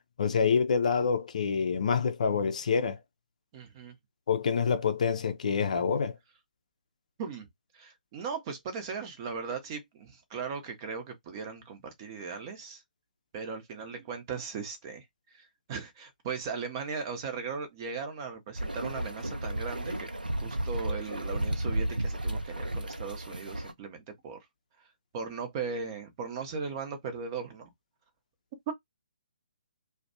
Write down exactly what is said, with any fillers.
O sea, ir del lado que más le favoreciera, Ujú. porque no es la potencia que es ahora. Hmm. No, pues puede ser, la verdad sí, claro que creo que pudieran compartir ideales, pero al final de cuentas, este, pues Alemania, o sea, regaron- llegaron a representar una amenaza tan grande que justo el- la Unión Soviética se tuvo que aliar con Estados Unidos simplemente por, por no pe- por no ser el bando perdedor, ¿no?